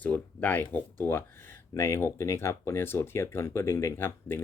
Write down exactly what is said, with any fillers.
สูตรได้หกตัวในหกตัวนี้ครับบนเรียนสูตรเทียบชนเพื่อดึงเด่นครับดึง